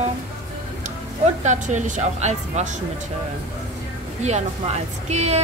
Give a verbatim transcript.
Und natürlich auch als Waschmittel. Hier nochmal als Gel.